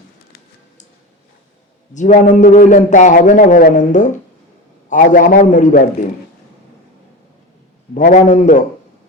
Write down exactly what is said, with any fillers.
জীবানন্দ বললেন, তা হবে না ভবানন্দ, আজ আমার মরিবার দিন। ভবানন্দ